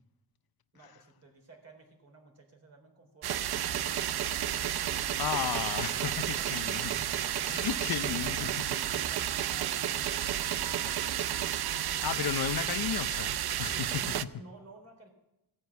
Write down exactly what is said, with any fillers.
No, pues usted dice acá en México una muchacha se dame confort. Ah. Ah, pero no es una cariñosa. No, no, una cariñosa.